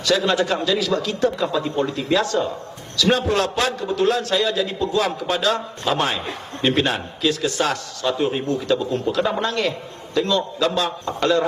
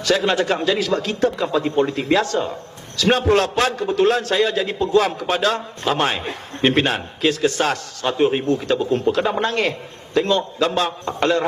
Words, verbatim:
Saya kena cakap macam ni sebab kita bukan parti politik biasa. sembilan puluh lapan kebetulan saya jadi peguam kepada ramai pimpinan. Kes kesas seratus ribu kita berkumpul. Kadang menangis tengok gambar